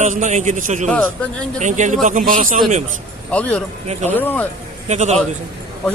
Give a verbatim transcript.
Azından engelli çocuğumuz. Ha, ben engelli, engelli bakım parası almıyor musun? Alıyorum. Ne kadar? Alıyorum ama ne kadar alıyorsun?